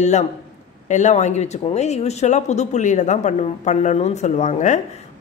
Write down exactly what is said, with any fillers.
வெல்லம் எல்லாம் வாங்கி வச்சுக்கோங்க. இது யூஸ்வலாக புது புளியில் தான் பண்ணு பண்ணணும்னு சொல்லுவாங்க.